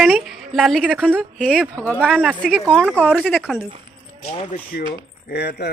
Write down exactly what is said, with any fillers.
लाली की देखु हे भगवान आसिक कौन करुच्ची देखु।